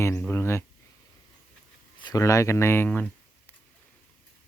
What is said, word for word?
เห็นเพิ่นเลยส่วนลายกันแนงมัน